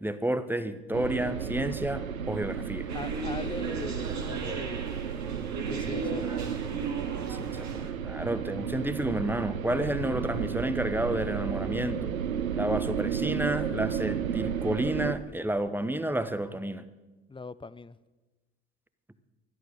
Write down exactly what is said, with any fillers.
deportes, historia, ciencia o geografía. A- algo de Claro, usted es un científico, mi hermano. ¿Cuál es el neurotransmisor encargado del enamoramiento? ¿La vasopresina, la acetilcolina, eh, la dopamina o la serotonina? la dopamina.